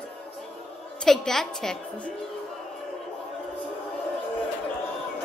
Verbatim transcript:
Take that, Texas.